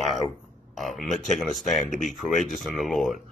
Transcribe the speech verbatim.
I, I'm taking a stand to be courageous in the Lord.